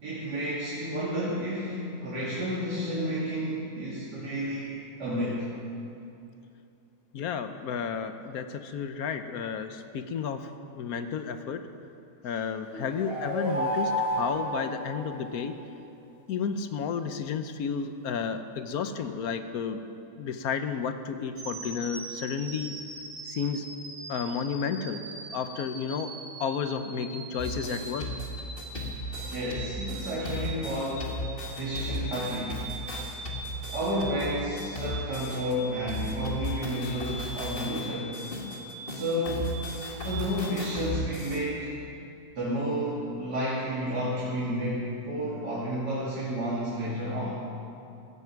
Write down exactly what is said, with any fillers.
It makes you wonder if rational decision making is really a myth. Yeah, uh, that's absolutely right. Uh, speaking of mental effort, uh, have you ever noticed how by the end of the day, even small decisions feel uh, exhausting? Like uh, deciding what to eat for dinner suddenly seems uh, monumental after you know hours of making choices at work. Yes, it's actually called decision fatigue. Our brains self-control and cognitive resources are limited. So, the more decisions we make, the more likely we are to make poor or impulsive ones later on.